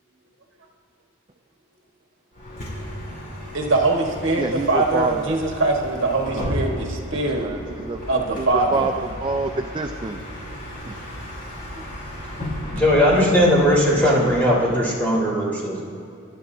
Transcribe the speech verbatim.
Is the Holy Spirit yeah, the Father, the Father? Jesus Christ is the Holy Spirit, the Spirit the, of the, the Father. Father of all existence. Joey, I understand the verse you're trying to bring up, but they're stronger verses.